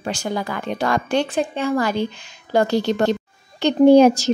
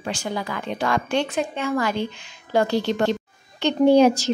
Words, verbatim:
ऊपर से लगा रही है। तो आप देख सकते हैं हमारी लौकी की कितनी अच्छी